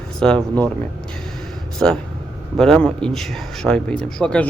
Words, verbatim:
все в нормі. Все, беремо інші шайби, йдемо шукати.